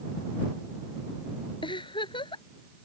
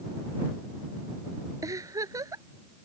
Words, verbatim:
(no speech)